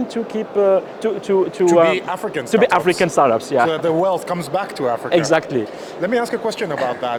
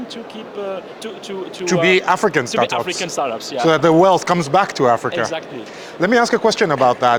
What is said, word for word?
to keep uh, to to to, to be uh, African startups. To be African startups, yeah. So that the wealth comes back to Africa. Exactly. Let me ask a question about that.